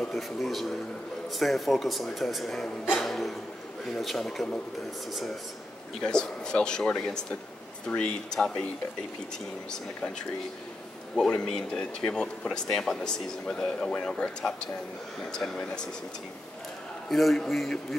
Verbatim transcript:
Up there for leisure and staying focused on the task at hand when you're and, you know, trying to come up with that success. You guys fell short against the three top A P teams in the country. What would it mean to, to be able to put a stamp on this season with a, a win over a top ten, you know, ten win S E C team? You know, we we